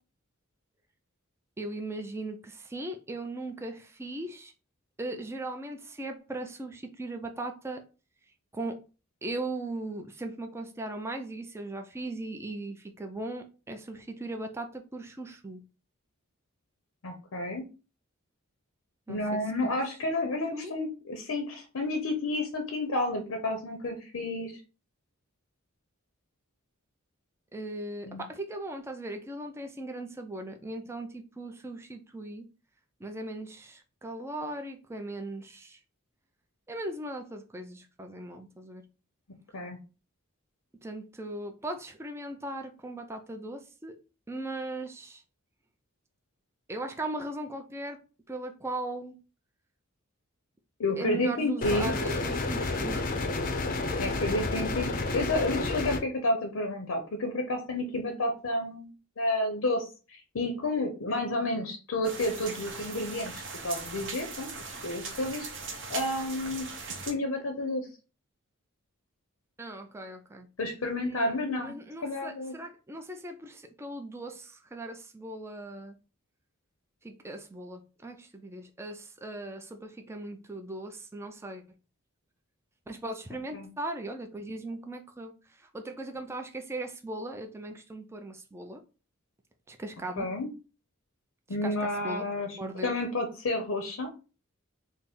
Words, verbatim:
Eu imagino que sim, eu nunca fiz. Eh, geralmente, se é para substituir a batata, com, eu sempre me aconselharam mais, e isso eu já fiz e, e fica bom, é substituir a batata por chuchu. Ok. Não sei se Não, não, acho que eu não, eu não conheces. costumo. Sim, a minha tia tinha isso no quintal, eu por acaso nunca fiz. Eh, opá, fica bom, estás a ver? Aquilo não tem assim grande sabor, e então tipo substitui, mas é menos calórico, é menos. É menos uma data de coisas que fazem mal, estás a ver? Ok. Portanto, podes experimentar com batata doce, mas eu acho que há uma razão qualquer pela qual Eu é acredito melhor em ti. usar chuchu. Eu acredito em ti. Eu só- Deixa eu explicar porque é que eu estava a perguntar, porque eu por acaso tenho aqui batata ah, doce e como mais ou menos estou a ter todos os ingredientes que estava a dizer, né, as coisas todas, ahm, punha batata doce Ah, ok, ok. para experimentar, mas Mas não, se não calhar. sei, será, que- não sei se é por se- pelo doce, se calhar a cebola fica, a cebola, ai que estupidez, a, ce- a sopa fica muito doce, não sei. Mas podes Ok. experimentar e olha, depois dizes-me como é que correu. Outra coisa que eu me estava a esquecer é a cebola, eu também costumo pôr uma cebola descascada, Ok. descasca a cebola para não Mas morder. também pode ser roxa.